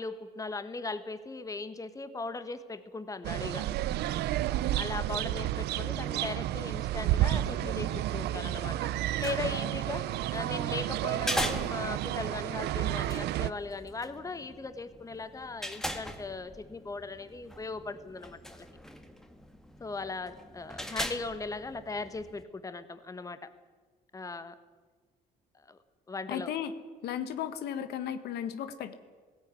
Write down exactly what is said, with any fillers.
పుట్నాలు అన్నీ కలిపేసి వేయించేసి పౌడర్ చేసి పెట్టుకుంటాను రెడీగా. అలా పౌడర్ చేసి పెట్టుకొని దాన్ని డైరెక్ట్ ఇన్స్టెంట్‌గా చట్నీ చేసేసుకుంటాననమాట. లేదా ఈజీగా ఆహ్, నేను లేకపోయినా గానీ మా పిల్లలు గానీ, హస్బెండ్ గానీ, నడిచే వాళ్ళు గానీ, వాళ్ళు కూడా ఈజీగా చేసుకునేలాగా ఇన్‌స్టంట్ చట్నీ పౌడర్ అనేది ఉపయోగపడుతుందనమాట మనకి. సో, అలా ఆహ్, హ్యాండీగా ఉండేలాగా అలా తయారు చేసి పెట్టుకుంటానంట అన్నమాట. ఆహ్, వంటలో. అయితే లంచ్ బాక్స్‌లో ఎవరికన్నా ఇప్పుడు లంచ్ బాక్స్ పెట్ట